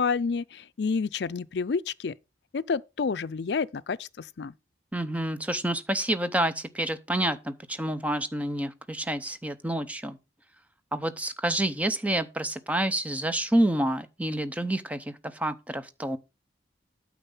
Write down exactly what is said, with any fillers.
спальни и вечерние привычки, это тоже влияет на качество сна. Мгм. Слушай, ну спасибо, да, теперь вот понятно, почему важно не включать свет ночью. А вот скажи, если я просыпаюсь из-за шума или других каких-то факторов, то